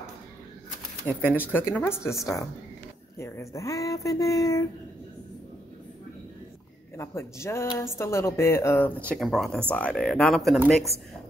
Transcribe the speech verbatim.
and finish cooking the rest of the stuff. Here is the half in there. And I put just a little bit of the chicken broth inside there. Now I'm gonna mix